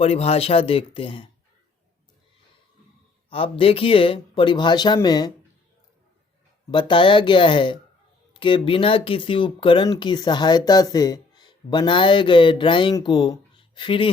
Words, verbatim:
परिभाषा देखते हैं। आप देखिए, परिभाषा में बताया गया है कि बिना किसी उपकरण की सहायता से बनाए गए ड्राइंग को फ्री